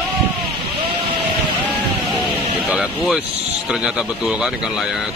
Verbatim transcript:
Kita lihat, wush, ternyata betul kan ikan layang